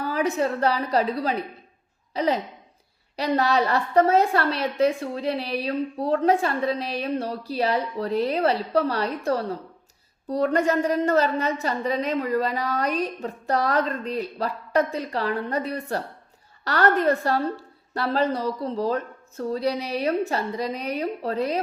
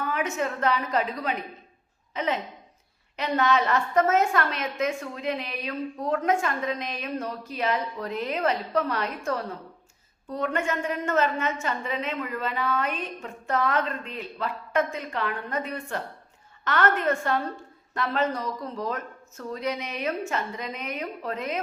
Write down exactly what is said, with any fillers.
ഒരുപാട് ചെറുതാണ് കടുകുമണി അല്ലേ? എന്നാൽ അസ്തമയ സമയത്തെ സൂര്യനെയും പൂർണ്ണചന്ദ്രനെയും നോക്കിയാൽ ഒരേ വലിപ്പമായി തോന്നും. പൂർണ്ണചന്ദ്രൻ എന്ന് പറഞ്ഞാൽ ചന്ദ്രനെ മുഴുവനായി വൃത്താകൃതിയിൽ വട്ടത്തിൽ കാണുന്ന ദിവസം. ആ ദിവസം നമ്മൾ നോക്കുമ്പോൾ സൂര്യനെയും ചന്ദ്രനെയും ഒരേ